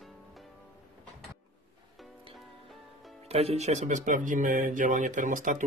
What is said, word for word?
Witajcie, dzisiaj sobie sprawdzimy działanie termostatu